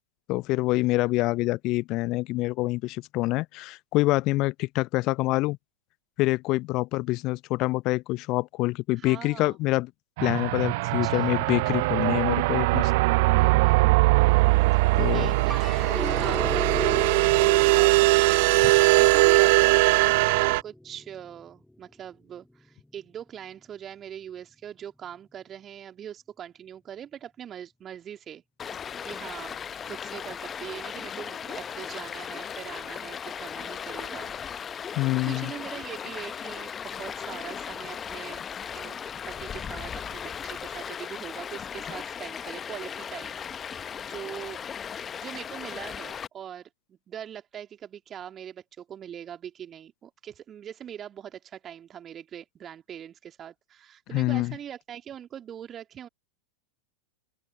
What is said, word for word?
तो फिर वही मेरा भी आगे जाके यही प्लान है कि मेरे को वहीं पे शिफ्ट होना है। कोई बात नहीं, मैं ठीक ठाक पैसा कमा लूँ, फिर एक कोई प्रॉपर बिजनेस छोटा मोटा एक कोई शॉप खोल के, कोई बेकरी का हाँ। मेरा प्लान है, पता है फ्यूचर में एक बेकरी खोलनी है मेरे को एक मस्त। तो ठीक है, हाँ, मेरे को भी ऐसा ही है कि कुछ अ, मतलब एक दो क्लाइंट्स हो जाए मेरे यूएस के, और जो काम कर रहे हैं अभी उसको कंटिन्यू करे, बट अपने मर्ज, मर्जी से, कि हाँ खुद से कर सकते हैं, ये नहीं कि मुझे ऑफिस जाना है फिर आना है फिर करना ही पड़ेगा। हम्म। एक्चुअली मेरा ये भी है कि बहुत सारा समय अपने पति के साथ अपने बच्चे के साथ अभी भी होगा तो इसके साथ स्पेंड करें क्वालिटी टाइम। तो जो मेरे को मिला है, और डर लगता है कि कभी क्या मेरे बच्चों को मिलेगा भी कि नहीं, वो कैसे, जैसे मेरा बहुत अच्छा टाइम था मेरे ग्रैंड पेरेंट्स के साथ, तो मेरे को हम्म। ऐसा नहीं लगता है कि उनको दूर रखें,